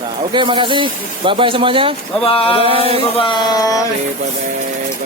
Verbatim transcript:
Nah, oke, makasih. Bye-bye semuanya. Bye-bye. Bye-bye. Bye-bye. Bye-bye.